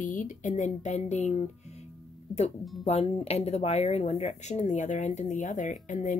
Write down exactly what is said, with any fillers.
lead and then bending the one end of the wire in one direction and the other end in the other, and then